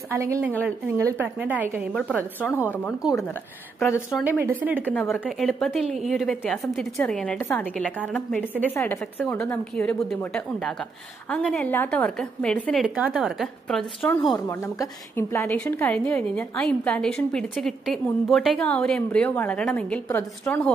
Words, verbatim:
അല്ലെങ്കിൽ നിങ്ങൾ നിങ്ങളിൽ പ്രഗ്നന്റ് ആയി കഴിയുമ്പോൾ പ്രൊജസ്ട്രോൺ ഹോർമോൺ കൂടുന്നത്. പ്രൊജസ്ട്രോണിന്റെ മെഡിസിൻ എടുക്കുന്നവർക്ക് എളുപ്പത്തിൽ ഈ ഒരു വ്യത്യാസം തിരിച്ചറിയാനായിട്ട് സാധിക്കില്ല. കാരണം മെഡിസിന്റെ സൈഡ് എഫക്ട്സ് കൊണ്ട് നമുക്ക് ഈ ഒരു ബുദ്ധിമുട്ട് ഉണ്ടാകാം. അങ്ങനെ അല്ലാത്തവർക്ക്, മെഡിസിൻ എടുക്കാത്തവർക്ക് പ്രൊജസ്ട്രോൺ ഹോർമോൺ നമുക്ക് ഇംപ്ലാന്റേഷൻ കഴിഞ്ഞു കഴിഞ്ഞ് കഴിഞ്ഞാൽ ആ ഇംപ്ലാന്റേഷൻ പിടിച്ച് കിട്ടി മുൻപോട്ടേക്ക് ആ ഒരു എംബ്രിയോ വളരണമെങ്കിൽ പ്രൊജസ്ട്രോൺ